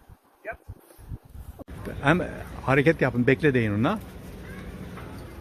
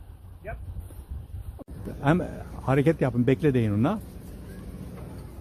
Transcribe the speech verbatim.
Yap. Hem hareket yapın, bekle deyin ona.